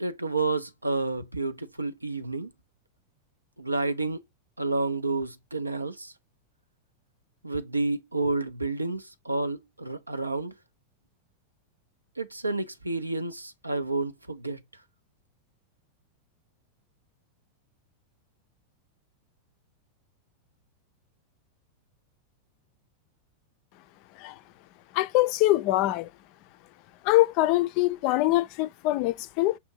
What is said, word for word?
It was a beautiful evening, gliding along those canals with the old buildings all r- around. It's an experience I won't forget. I can see why. I'm currently planning a trip for next spring.